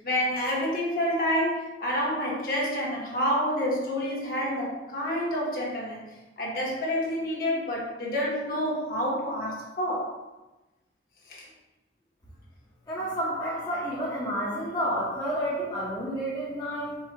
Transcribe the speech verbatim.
when everything felt tight around my chest and how their stories held the kind of gentleness I desperately needed but didn't know how to ask for. You know, sometimes I even imagine the author writing alone late at night